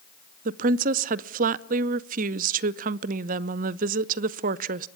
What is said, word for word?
The princess had flatly refused to accompany them on the visit to the fortress,